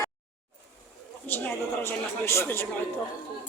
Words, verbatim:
جي هذا درجة ناخذ الشبج معطر